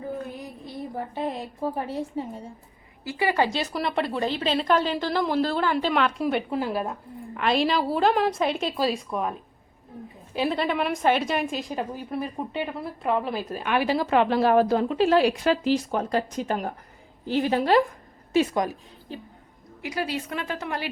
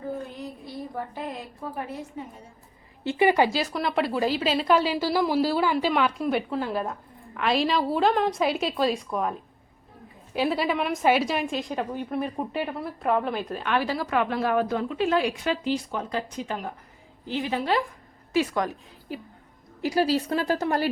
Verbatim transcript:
ఈ ఈ బట్ట ఎక్కువ కట్ చేసినాం కదా, ఇక్కడ కట్ చేసుకున్నప్పటికి కూడా ఇప్పుడు వెనకాల ఎంత ఉందో ముందు కూడా అంతే మార్కింగ్ పెట్టుకున్నాం కదా, అయినా కూడా మనం సైడ్కి ఎక్కువ తీసుకోవాలి. ఎందుకంటే మనం సైడ్ జాయింట్స్ చేసేటప్పుడు ఇప్పుడు మీరు కుట్టేటప్పుడు మీకు ప్రాబ్లం అవుతుంది. ఆ విధంగా ప్రాబ్లం కావద్దు అనుకుంటే ఇలా ఎక్స్ట్రా తీసుకోవాలి ఖచ్చితంగా. ఈ విధంగా తీసుకోవాలి. ఇట్లా తీసుకున్న తర్వాత మళ్ళీ